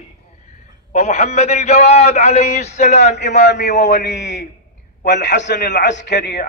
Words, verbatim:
ومحمد الجواد عليه السلام إمامي وولي، والحسن العسكري